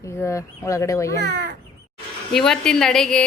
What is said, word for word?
ಈಗ ಒಳಗಡೆ ಒಯ್ಯೋಣ. ಇವತ್ತಿನ ಅಡಿಗೆ